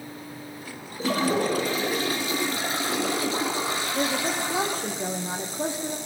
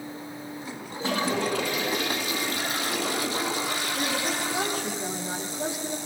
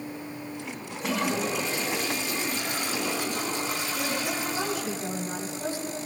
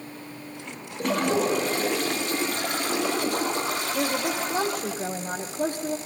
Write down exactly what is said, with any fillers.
There's a big cluster going on close to the